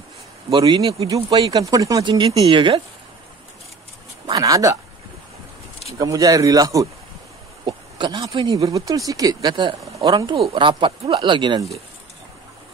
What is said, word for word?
Baru ini aku jumpa ikan model macam gini ya kan. Mana ada ikan mujair di laut. Wah, kenapa ini berbetul sikit? Kata orang tuh rapat pula lagi nanti.